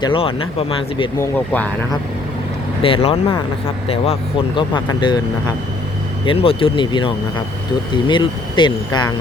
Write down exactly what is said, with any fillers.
จะรอดนะประมาณสิบเอ็ดโมงกว่าๆนะครับแดดร้อนมากนะครับแต่ว่าคนก็พากันเดินนะครับเห็นบ่จุดนี่พี่น้องนะครับจุดที่มีเต็นท์กลาง